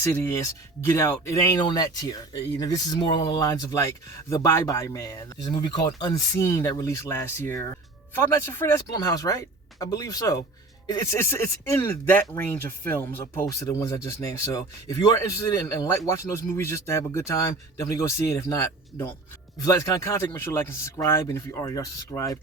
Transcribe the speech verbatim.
Insidious, Get Out. It ain't on that tier. You know, this is more along the lines of like The Bye Bye Man. There's a movie called Unseen that released last year. Five Nights at Freddy's, that's Blumhouse, right? I believe so. It's it's it's in that range of films opposed to the ones I just named. So if you are interested in and like watching those movies just to have a good time, definitely go see it. If not, don't. If you like this kind of content, make sure to like and subscribe. And if you already are subscribed,